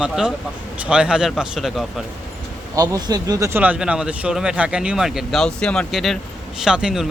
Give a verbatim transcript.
মাত্র ছয় হাজার পাঁচশো টাকা অফারে। অবশ্যই দ্রুত চলে আসবেন আমাদের শোরুমে, ঢাকা নিউ মার্কেট গাউসিয়া মার্কেটের সাথে নূর